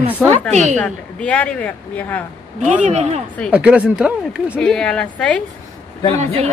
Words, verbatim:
Masote. Diario viajaba. Diario viajaba. Sí. ¿A qué horas entraba? ¿A qué horas salía? Eh, a las seis. De la mañana.